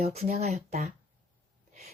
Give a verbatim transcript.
분양하였다.